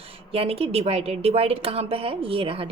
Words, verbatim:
यानी कि divided, divided कहाँ पे है, ये रहा